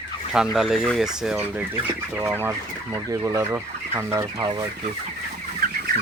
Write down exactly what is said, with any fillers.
ঠান্ডা লেগে গেছে অলরেডি। তো আমার মুরগিগুলোরও ঠান্ডার ভাব আর কি